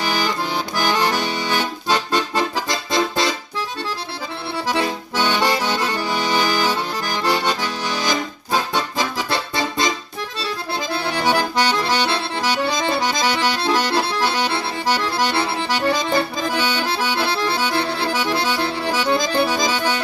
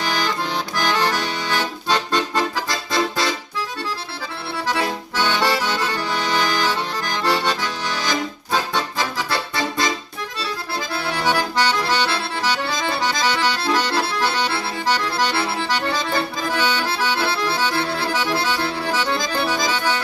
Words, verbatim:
(no speech)